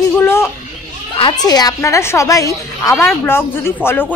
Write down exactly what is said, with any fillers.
এগুলো আছে আপনারা সবাই আমার ব্লগ যদি ফলো